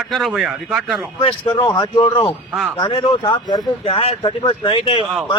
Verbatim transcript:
करो भैया, रिकॉर्ड कर रहा हूँ, रिक्वेस्ट कर रहा हूँ, हाथ जोड़ रहा हूँ, जाने दो साहब, घर पे क्या है, थर्टी फर्स्ट नाइट है।